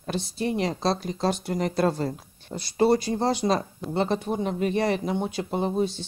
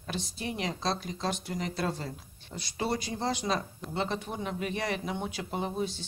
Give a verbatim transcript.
растения как лекарственной травы. Что очень важно, благотворно влияет на мочеполовую систему